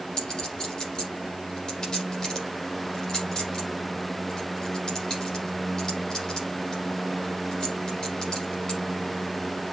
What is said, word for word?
(no speech)